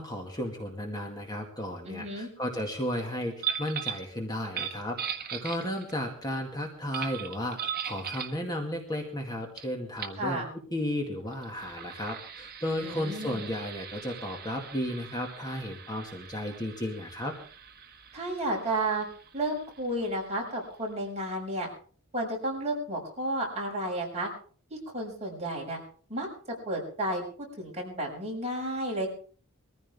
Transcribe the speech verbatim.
ของชุมชนนั้นๆนะครับก่อนเนี่ยอือฮึก็จะช่วยให้มั่นใจขึ้นได้นะครับแล้วก็เริ่มจากการทักทายหรือว่าขอคำแนะนำเล็กๆนะครับเช่นถามค่ะเรื่องพิธีหรือว่าอาหารนะครับโดยอืคนส่วนใหมญ่เนี่ยก็จะตอบรับดีนะครับถ้าเห็นความสนใจจริงๆนะครับ ถ้าอยากจะเริ่มคุยนะคะกับคนในงานเนี่ยควรจะต้องเลือกหัวข้ออะไรอะคะที่คนส่วนใหญ่น่ะมักจะเปิดใจพูดถึงกันแบบง่ายๆเลย